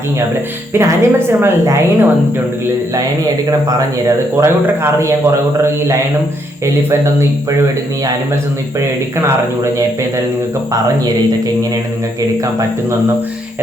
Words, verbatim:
അവിടെ പിന്നെ ആനിമൽസ് നമ്മൾ ലയൺ വന്നിട്ടുണ്ട്. ലയൺ എടുക്കണം പറഞ്ഞു തരാം. അത് കുറേ കൂട്ടർക്ക് അറിയാം, കുറേ കൂട്ടർ ഈ ലയണും എലിഫൻ്റ് ഒന്നും ഇപ്പോഴും എടുക്കുന്ന ഈ ആനിമൽസ് ഒന്നും ഇപ്പോഴും എടുക്കണം അറിഞ്ഞുകൂടെ. ഞാൻ ഇപ്പോൾ എന്തായാലും നിങ്ങൾക്ക് പറഞ്ഞു തരാം ഇതൊക്കെ എങ്ങനെയാണ് നിങ്ങൾക്ക് എടുക്കാൻ പറ്റുന്നതെന്നും